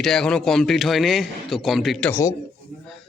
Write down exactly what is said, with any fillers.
এটা এখনও কমপ্লিট হয়নি, তো কমপ্লিটটা হোক।